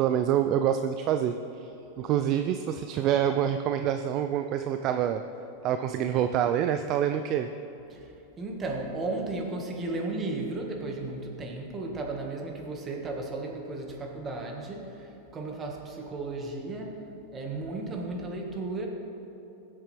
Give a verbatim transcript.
Pelo menos eu, eu gosto muito de fazer. Inclusive, se você tiver alguma recomendação, alguma coisa que você falou que tava, tava conseguindo voltar a ler, né? Você tá lendo o quê? Então, ontem eu consegui ler um livro, depois de muito tempo. Eu tava na mesma que você, tava só lendo coisa de faculdade. Como eu faço psicologia, é muita, muita leitura.